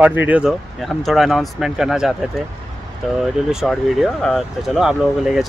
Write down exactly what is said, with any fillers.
Short video दो, हम थोड़ा अनाउंसमेंट करना चाहते थे, तो it will be short video. तो चलो आप लोगों को लेके